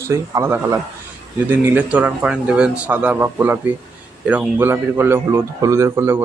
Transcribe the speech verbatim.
অবশ্যই আলাদা কালার। যদি নীলের তোড়ান করেন দেবেন সাদা বা গোলাপি, এরকম গোলাপির করলে হলুদ, হলুদের করলে